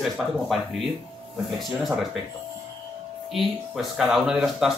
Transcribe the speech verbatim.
el espacio como para escribir reflexiones al respecto. Y pues cada una de las tasks